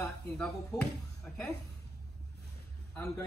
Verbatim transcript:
in double pull, okay? I'm going